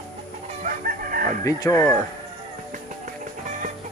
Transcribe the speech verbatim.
Adventure.